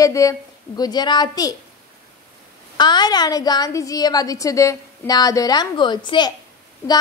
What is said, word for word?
ഏത്? ഗുജറാത്തി. ആരാണ് ഗാന്ധിജിയെ വധിച്ചത്? നാഥുറാം ഗോഡ്സെ.